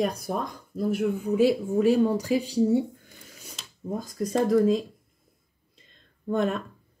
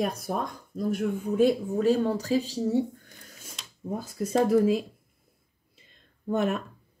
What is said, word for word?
hier soir. Donc je voulais vous les montrer finis, voir ce que ça donnait. Voilà.